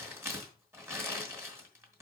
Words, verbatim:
(no speech)